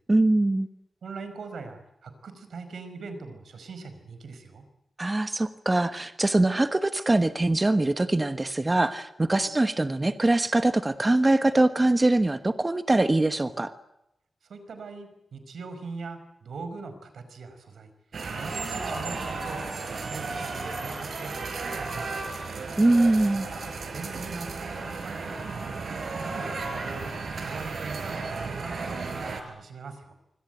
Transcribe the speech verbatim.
うん。オンライン講座や発掘体験イベントも初心者に人気ですよ。ああ、そっか。じゃあその博物館で展示を見るときなんですが、昔の人のね、暮らし方とか考え方を感じるにはどこを見たらいいでしょうか？そういった場合、日用品や道具の形や素材、今の建築方法と時代の意識を観察すると理解しやすいです。うーん。伝統や現代アイデアを組み合わせることで、変わりというか共感を深めることが楽しめますよ。